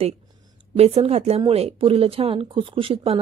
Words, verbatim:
लागते. बेसन घातल्यामुळे पुरीला छान खुसखुशीतपणा